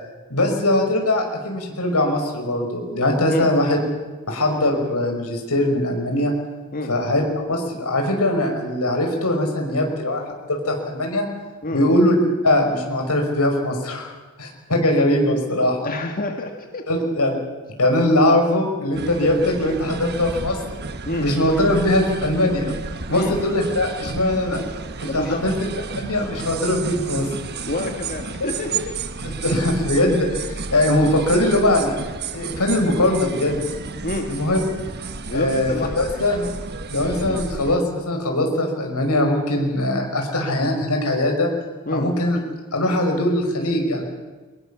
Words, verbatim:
بس لو هترجع اكيد مش هترجع مصر برضه، يعني انت مثلا امم. واحد محضر ماجستير من المانيا، امم. فهيرجع مصر. على فكره انا اللي عرفته مثلا نيابتي لو انا حضرتها في المانيا امم. بيقولوا لا مش معترف بيها في مصر. حاجه غريبه بصراحه. يعني يعني انا اللي اعرفه اللي انت نيابتك لو انت حضرتها في مصر مش امم. معترف بيها في المانيا. مصر تقول لك لا اشمعنى انا، انت حضرت في المانيا مش معترف بيك في مصر. وانا كمان. بجد. يعني هم مفكرين اللي هو يعني فين المقارنه بجد. امم. المهم لا آه، انت صح. مثلا لو مثلا خلاص مثلا خلصت في المانيا ممكن آه، افتح هنا- هناك عياده، او امم. ممكن اروح على دول الخليج يعني.